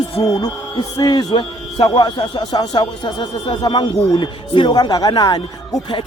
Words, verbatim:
Zulu isizwe sakwa saManguni silo kangakanani kuphethe